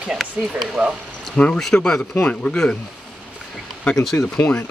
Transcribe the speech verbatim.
Can't see very well. Well, we're still by the point. We're good. I can see the point.